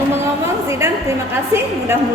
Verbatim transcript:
Ngomong-ngomong, Zidane, terima kasih. Mudah-mudahan